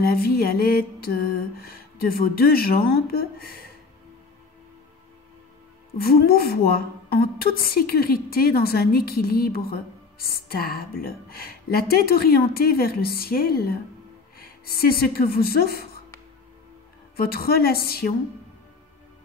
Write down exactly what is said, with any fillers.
la vie à l'aide de vos deux jambes, vous mouvoir en toute sécurité dans un équilibre stable. La tête orientée vers le ciel, c'est ce que vous offre votre relation